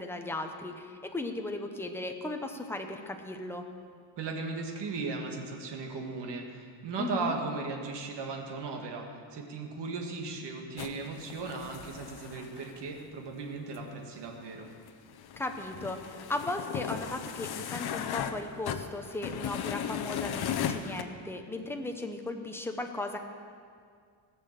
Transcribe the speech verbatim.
dagli altri. E quindi ti volevo chiedere come posso fare per capirlo? Quella che mi descrivi è una sensazione comune. Nota Mhm. come reagisci davanti a un'opera. Se ti incuriosisce o ti emoziona, anche senza sapere il perché, probabilmente l'apprezzi davvero. Capito. A volte ho notato che mi sento un po' fuori posto se un'opera famosa non mi dice niente, mentre invece mi colpisce qualcosa.